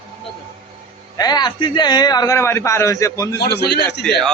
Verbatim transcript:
এই আসছি যে এই আর ঘরে বাড়ি পার হয়েছে ফোন দিছিল বলে আসছি।